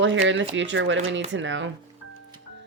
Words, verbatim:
Here in the future, what do we need to know?